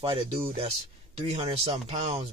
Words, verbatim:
fight a dude that's three hundred something pounds